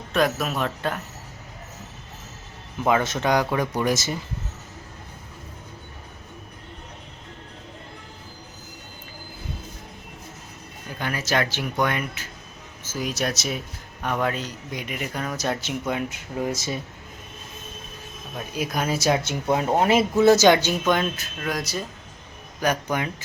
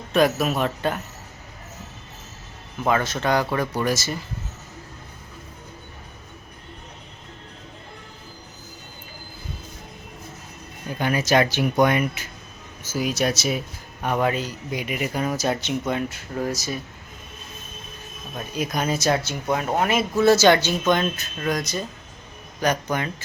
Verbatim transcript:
ছোট্ট একদম ঘরটা বারোশো টাকা করে পড়েছে। এখানে চার্জিং পয়েন্ট সুইচ আছে, আবার এই বেডের এখানেও চার্জিং পয়েন্ট রয়েছে, আবার এখানে চার্জিং পয়েন্ট, অনেকগুলো চার্জিং পয়েন্ট রয়েছে, প্লাগ পয়েন্ট।